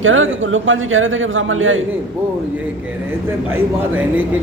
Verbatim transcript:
कह रहे थे लोकपाल जी कह रहे थे कि सामान ले आई। नहीं, वो ये कह रहे थे भाई वहाँ रहने के